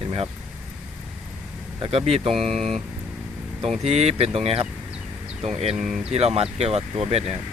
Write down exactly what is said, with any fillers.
เห็นไหมครับแล้วก็บีบตรงตรงที่เป็นตรงนี้ครับตรงเอ็นที่เรามัดเกี่ยวกับตัวเบ็ดเนี่ย